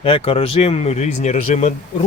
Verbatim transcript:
екорежим, різні режими